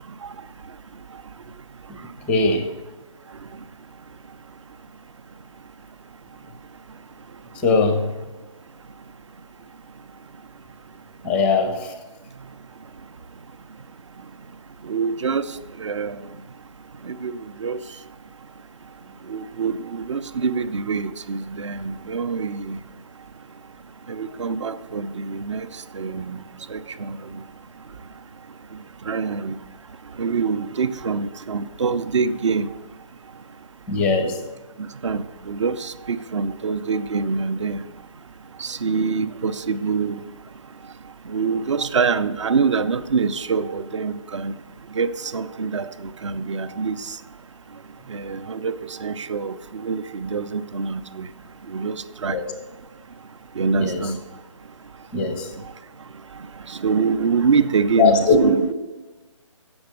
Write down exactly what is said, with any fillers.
Okay. So I have We'll just uh, maybe we'll just we'll, we'll, we'll just leave it the way it is. Then when we when we come back for the next um, section, we'll try and maybe we'll take from from Thursday game. yes. Understand? We'll just speak from Thursday game and then see possible. We'll just try and I know that nothing is sure, but then we can get something that we can be at least uh, hundred percent sure of, even if it doesn't turn out well. We'll just try. Yes. You understand? Yes. Yes. So we'll, we'll meet again Yeah. So soon.